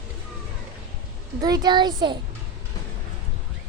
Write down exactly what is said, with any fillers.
দুইটা হয়েছে।